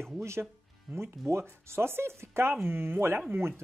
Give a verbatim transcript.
ferrugem muito boa, só sem ficar molhar muito.